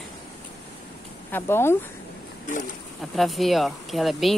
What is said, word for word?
Tá bom? Dá pra ver, ó, que ela é bem